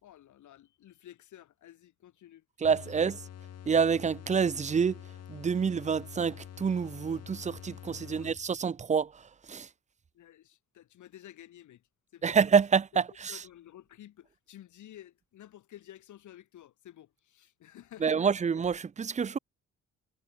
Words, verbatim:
Oh là là, le flexeur, vas-y, continue. Classe S. Et avec un classe G deux mille vingt-cinq, tout nouveau, tout sorti de concessionnaire soixante-trois. Euh, t'as- Tu m'as déjà gagné, mec. C'est bon. Tu vas dans le road trip, tu me dis euh, n'importe quelle direction, je suis avec toi. C'est bon. Ben moi je, moi je suis plus que chaud.